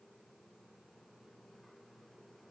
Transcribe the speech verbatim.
(no speech)